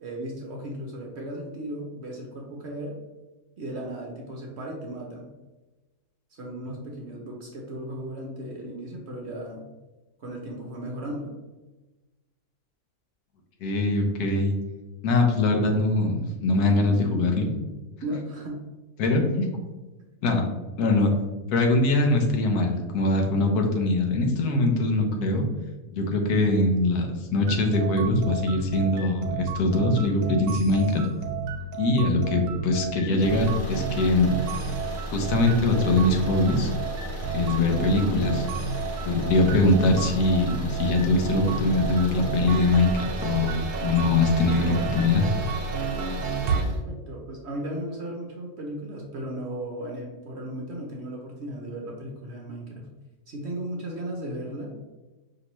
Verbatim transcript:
He visto, o que incluso le pegas el tiro, ves el cuerpo caer y de la nada el tipo se para y te mata. Son unos pequeños bugs que tuvo el juego durante el inicio, pero ya con el tiempo fue mejorando. Ok, ok. Nada, pues la verdad no, no me dan ganas de jugarlo. ¿No? Pero, no, no, no. Pero algún día no estaría mal, como darle una oportunidad. En estos momentos no creo. Yo creo que las noches de juegos va a seguir siendo estos dos, League of Legends y Minecraft. Y a lo que pues quería llegar es que mm, justamente otro de mis hobbies es ver películas. Te iba a preguntar si, si ya tuviste la oportunidad de ver la peli de Minecraft o, o no has tenido la oportunidad. Perfecto. Pues a mí también me gusta ver mucho películas, pero no, en el- por el momento no he tenido la oportunidad de ver la película de Minecraft. Sí tengo muchas ganas de verla,